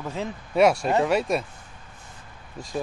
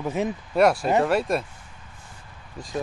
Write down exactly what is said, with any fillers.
Begin? Ja, zeker weten. Dus, uh...